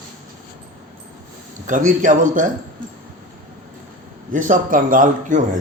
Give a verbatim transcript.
कबीर क्या बोलता है? ये सब कंगाल क्यों है?